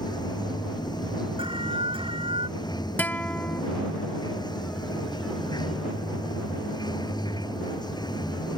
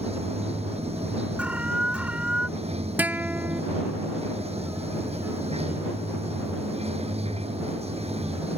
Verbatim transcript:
(no speech)